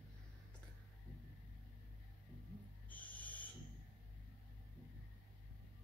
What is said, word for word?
(no speech)